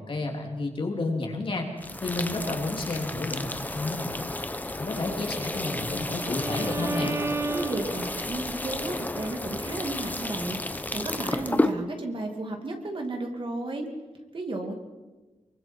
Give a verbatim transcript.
cái bản ghi chú đơn giản nha, thì mình rất là muốn xem thử được mình có thể chia sẻ cái này để có cụ thể được không nè? Mình có thể mình chọn cái trình bày phù hợp nhất với mình là được rồi. Ví dụ